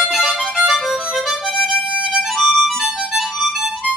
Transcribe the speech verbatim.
(no speech)